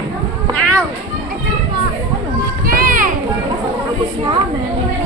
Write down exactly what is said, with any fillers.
Wow! Ito po. Yeah! Tapos namin.